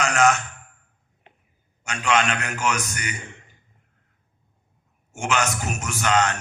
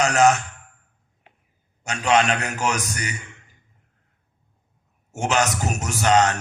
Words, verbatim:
ala bantwana benkosi ukuba sikhumbuzane